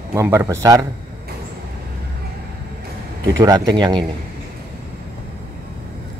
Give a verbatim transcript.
memperbesar cucu ranting yang ini.